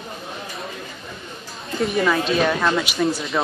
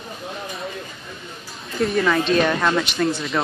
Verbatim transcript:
Gives you an idea how much things are going.